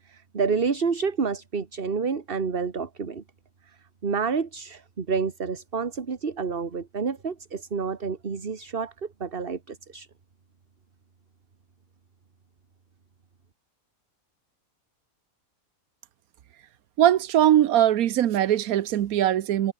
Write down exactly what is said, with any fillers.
The relationship must be genuine and well documented. Marriage brings the responsibility along with benefits. It's not an easy shortcut but a life decision. One strong uh, reason marriage helps in P R is emotional